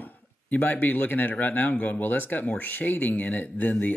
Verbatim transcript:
you might be looking at it right now and going, well, that's got more shading in it than the